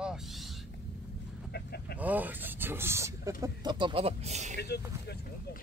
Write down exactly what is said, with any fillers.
아, 씨. 아, 진짜, 씨. 답답하다. 해저드 티가 좋은가 봐.